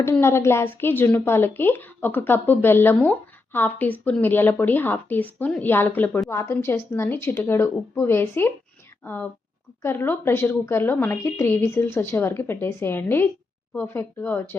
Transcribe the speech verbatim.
ఒకటిన్నర గ్లాస్కి జున్ను పాలకి ఒక కప్పు బెల్లము, హాఫ్ టీ స్పూన్ మిరియాల పొడి, హాఫ్ టీ స్పూన్ యాలకుల పొడి, వాతం చేస్తుందని చిటికెడు ఉప్పు వేసి కుక్కర్లో ప్రెషర్ కుక్కర్లో మనకి త్రీ విజిల్స్ వచ్చే వరకు పెట్టేసేయండి. పర్ఫెక్ట్గా వచ్చే